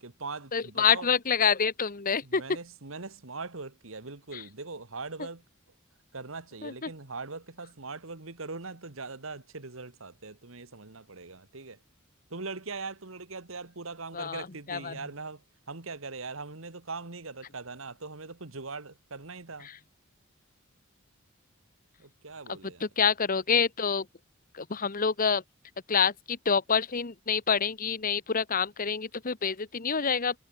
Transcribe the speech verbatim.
कि पांच तो स्मार्ट वर्क लगा दिया तुमने। मैंने मैंने स्मार्ट वर्क किया, बिल्कुल। देखो हार्ड वर्क करना चाहिए, लेकिन हार्ड वर्क के साथ स्मार्ट वर्क भी करो ना तो ज्यादा अच्छे रिजल्ट्स आते हैं, तुम्हें ये समझना पड़ेगा, ठीक है। तुम लड़कियां यार तुम लड़कियां तो यार पूरा काम करके रखती थी यार, मैं हम क्या करें यार, हमने तो काम नहीं कर रखा था ना, तो हमें तो कुछ जुगाड़ करना ही था। तो क्या अब तो क्या करोगे, तो हम लोग क्लास की टॉपर ही नहीं पढ़ेंगी, नहीं पूरा काम करेंगी, तो फिर बेइज्जती नहीं हो जाएगा